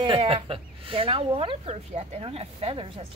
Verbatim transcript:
Yeah, they're not waterproof yet. They don't have feathers. That's